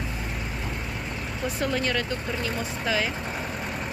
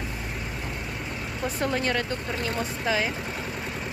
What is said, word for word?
Поселення Редукторні Мости.